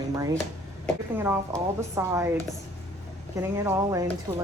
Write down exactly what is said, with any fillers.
right? Stripping it off all the sides, getting it all into like